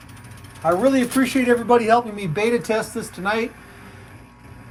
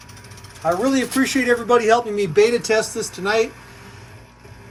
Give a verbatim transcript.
I really appreciate everybody helping me beta test this tonight.